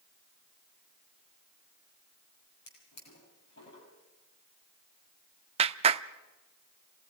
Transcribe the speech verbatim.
(no speech)